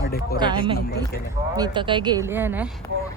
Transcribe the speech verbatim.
काय माहिती, मी तर काही गेली आहे नाही.